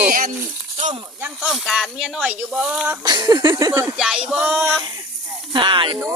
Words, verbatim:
แอนต้องยังต้องการเมียน้อยอยู่บ่เปิดใจบ่